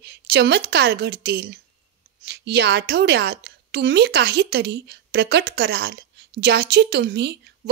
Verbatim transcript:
चमत्कार घडतील. या आठवड्यात तुम्ही काहीतरी प्रकट कराल ज्याची तुम्ही